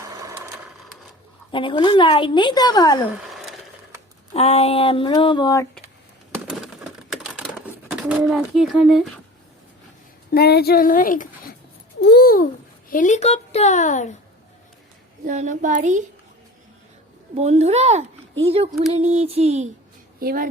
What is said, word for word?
এখানে কোনো লাইট নেই, তা ভালো। আই এম রোবট রাখি এখানে। দাঁড়িয়ে চলো। উ হেলিকপ্টার যেন পারি। বন্ধুরা এই যে খুলে নিয়েছি, এবার